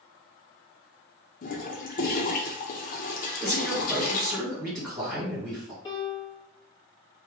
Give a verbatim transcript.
Is it your approach, sir, that we decline and we fall?